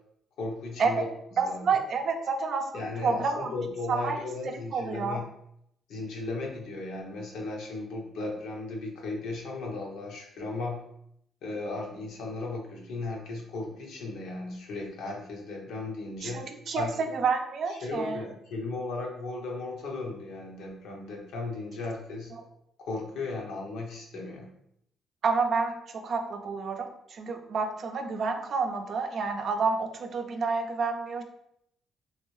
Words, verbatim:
Korku içinde Evet, olması aslında lazım. evet, zaten aslında Yani problem aslında orada. do İnsanlar dolaylı olan histerik oluyor. zincirleme zincirleme gidiyor yani. Mesela şimdi bu depremde bir kayıp yaşanmadı Allah'a şükür ama e, ar- insanlara bakıyorsun yine herkes korku içinde yani sürekli herkes deprem deyince Çünkü kimse sanki güvenmiyor şey ki. oluyor kelime olarak Voldemort'a döndü yani deprem deprem deyince herkes korkuyor yani almak istemiyor. Ama ben çok haklı buluyorum. Çünkü baktığında güven kalmadı. Yani adam oturduğu binaya güvenmiyor,